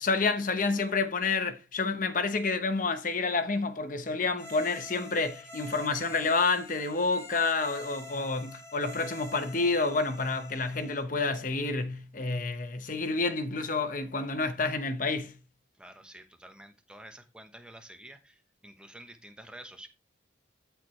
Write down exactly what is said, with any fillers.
Solían, solían siempre poner, yo me, me parece que debemos seguir a las mismas porque solían poner siempre información relevante de Boca o, o, o los próximos partidos, bueno, para que la gente lo pueda seguir, eh, seguir viendo incluso eh, cuando no estás en el país. Claro, sí, totalmente. Todas esas cuentas yo las seguía, incluso en distintas redes sociales.